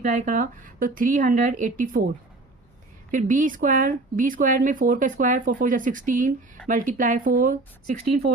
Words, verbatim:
Multiply करा तो three hundred eighty four. फिर बी स्क्वायर, बी स्क्वायर में फोर का स्क्वायर, फोर फोर जा sixteen, multiply four, sixteen four